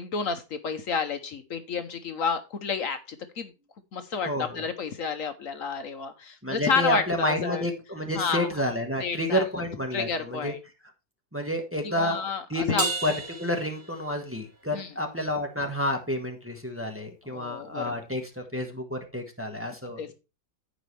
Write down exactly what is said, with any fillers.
Ringtone असते पैसे आल्याची, Paytmची किंवा कुठल्याही ॲपची तर की खूप मस्त हो, वाटतं आपल्याला, अरे हो. पैसे आले आपल्याला, अरे वाह! म्हणजे म्हणजे छान ते आपल्या वाटतं असं. माइंडमध्ये एक म्हणजे हां, सेट झालंय ना, सेट ट्रिगर झालंय. पॉइंट म्हणलात ट्रिगर तुम्ही. म्हणजे पॉइंट. म्हणजे एकदा किंवा ती असं रिंग आप पर्टिक्युलर रिंगटोन वाजली, तर हं. आपल्याला वाटणार हां, पेमेंट रिसीव्ह झालंय किंवा हो, अ, बरोबर. टेक्स्ट Facebookवर टेक्स्ट आलाय असं. तेच.